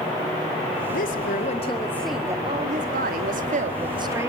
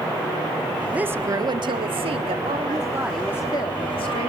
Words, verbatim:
This grew until it seemed that all his body was filled with strange